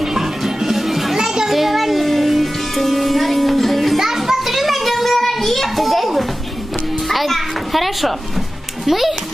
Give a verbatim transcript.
Хорошо. Мы